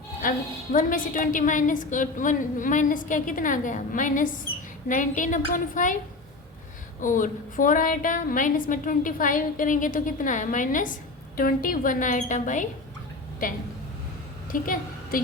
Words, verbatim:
अब वन में से ट्वेंटी माइनस वन माइनस क्या कितना आ गया, माइनस नाइनटीन अपॉन फाइव, और फोर आएटा माइनस में ट्वेंटी फाइव करेंगे तो कितना है, minus twenty one आएटा by ten. ठीक है, तो